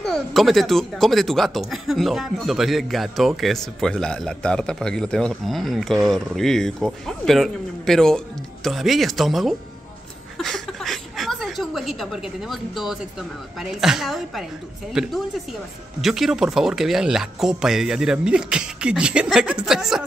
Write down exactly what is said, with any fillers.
Cómete tu, cómete tu gato. No, gato. No parece gato, que es pues la, la tarta. Pues aquí lo tenemos. Mmm, qué rico. Pero, pero, ¿todavía hay estómago? Hemos hecho un huequito porque tenemos dos estómagos, para el salado y para el dulce. El pero, dulce sigue vacío. Yo quiero, por favor, que vean la copa de Yanira. Miren qué, qué llena que está esa